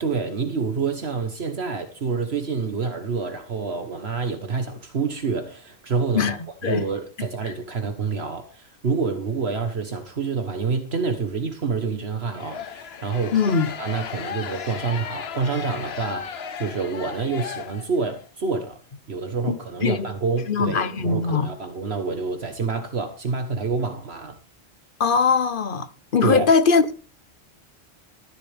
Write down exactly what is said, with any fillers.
对你，比如说像现在就是最近有点儿热，然后我妈也不太想出去，之后的话，我们对，就在家里就开开空调。如果如果要是想出去的话，因为真的就是一出门就一身汗啊，然后出去的话，那可能就是逛商场。逛商场的话，就是我呢又喜欢坐坐着，有的时候可能要办公，对，是那种爱有的时候可能要运动。办公，那我就在星巴克，星巴克它有网嘛，哦，你会对。带电